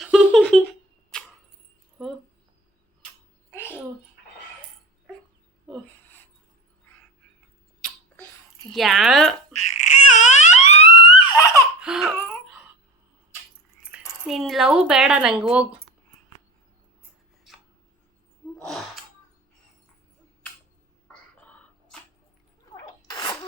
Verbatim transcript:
Dạ. ನೀನ್ ಲವ್ ಬೇಡ ನಂಗೆ, ಹೋಗು.